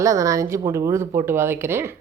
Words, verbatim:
அதை நான் இஞ்சி பூண்டு விழுது போட்டு வதக்கிறேன்.